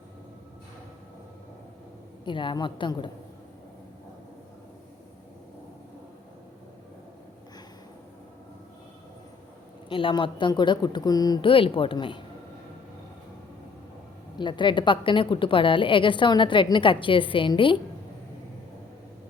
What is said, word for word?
ఇలా మొత్తం కూడా ఇలా మొత్తం కూడా కుట్టుకుంటూ వెళ్ళిపోవటమే. ఇలా థ్రెడ్ పక్కనే కుట్టు పడాలి. ఎగస్ట్రా ఉన్న థ్రెడ్ని కట్ చేసేయండి.